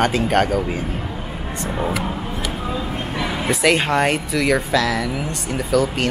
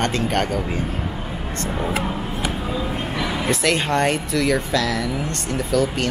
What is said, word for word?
ating gagawin. So, to say hi to your fans in the Philippines.